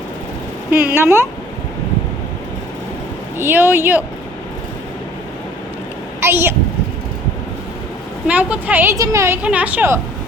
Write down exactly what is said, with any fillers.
হুম নামো। ইয়ো ইয়ো আইয়ো। ম্যাও কোথায়? এই যে ম্যাও, এখানে আসো।